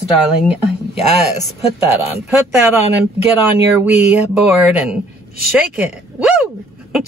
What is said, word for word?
darling. Yes, put that on. Put that on and get on your Wii board and shake it. Woo!